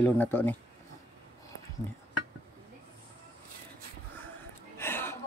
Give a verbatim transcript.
Kilo na to ni.